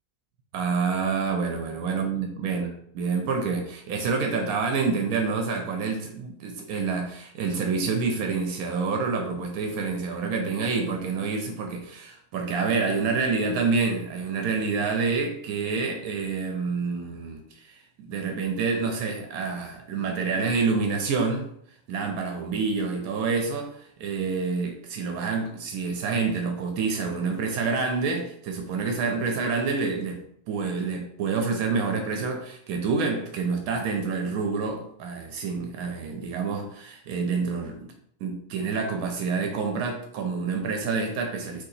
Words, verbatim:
Ah, bueno, bueno, bueno, bien, bien, porque eso es lo que trataban de entender, ¿no? O sea, cuál es el, es el, la- el servicio diferenciador o la propuesta diferenciadora que tenga y por qué no irse, porque, porque, a ver, hay una realidad también, hay una realidad de que eh, de repente, no sé, ah, materiales de iluminación, lámparas, bombillos y todo eso, eh, si lo vas a- si esa gente lo cotiza en una empresa grande, se supone que esa empresa grande le, le puede, le puede ofrecer mejores precios que tú, que, que no estás dentro del rubro, eh, sin, eh, digamos, eh, dentro, tiene la capacidad de compra como una empresa de esta especializada